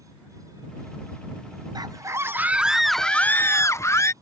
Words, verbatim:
(no speech)